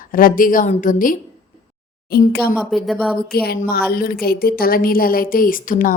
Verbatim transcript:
రద్దీగా ఉంటుంది. ఇంకా మా పెద్ద బాబుకి అండ్ మా అల్లునికి అయితే తలనీలాలు అయితే ఇస్తున్నాము.